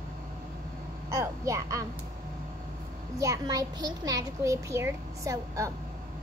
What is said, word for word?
Oh, yeah, um, yeah, my pink magically appeared, so, um,